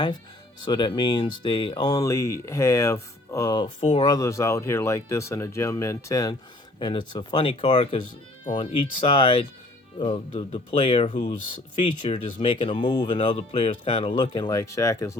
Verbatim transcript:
So that means they only have uh, four others out here like this in a Gem-Mint ten. And it's a funny card because on each side, uh, the, the player who's featured is making a move and the other player's kind of looking like Shaq is